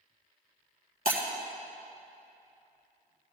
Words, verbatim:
(no speech)